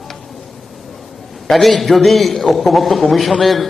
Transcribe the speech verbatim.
কাজেই যদি ঐক্যমত্য কমিশনের